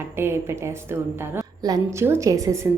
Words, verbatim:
అట్టే పెట్టేస్తూ ఉంటారు. లంచ్ చేసేసిన